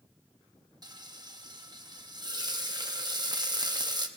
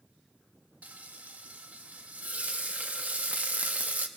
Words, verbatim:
(no speech)